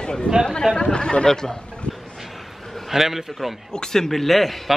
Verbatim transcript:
سؤال قتله. هنعمل ايه في اكرامي؟ اقسم بالله